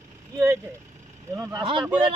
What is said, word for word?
কি হয়েছে? যখন রাস্তা করে